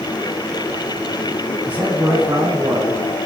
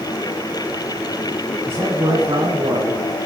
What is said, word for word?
Is that going from what?